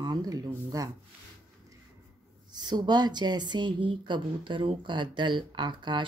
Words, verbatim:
बांध लूँगा। सुबह जैसे ही कबूतरों का दल आकाश